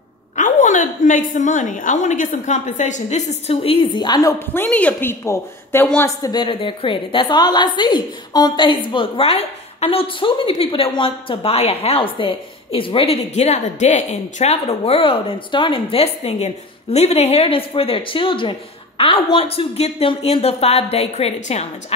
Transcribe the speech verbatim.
I want to make some money. I want to get some compensation. This is too easy. I know plenty of people that wants to better their credit. That's all I see on Facebook, right? I know too many people that want to buy a house that is ready to get out of debt and travel the world and start investing and leave an inheritance for their children. I want to get them in the five-day credit challenge.